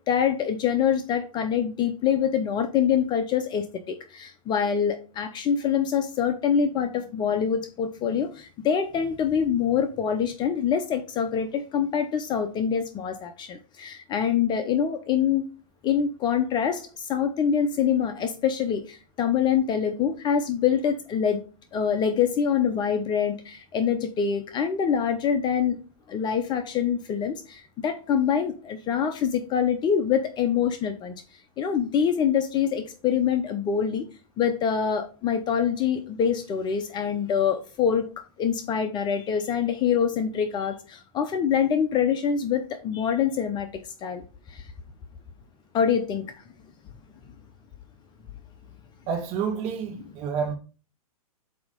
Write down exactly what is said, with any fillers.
that genres that connect deeply with the North Indian culture's aesthetic. While action films are certainly part of Bollywood's portfolio, they tend to be more polished and less exaggerated compared to South India's mass action. And uh, you know, in in contrast, South Indian cinema, especially Tamil and Telugu, has built its le- uh, legacy on vibrant, energetic, and larger than life action films that combine raw physicality with emotional punch. You know, these industries experiment boldly with uh, mythology based stories and uh, folk inspired narratives and hero centric arcs, often blending traditions with modern cinematic style. What do you think? Absolutely, you have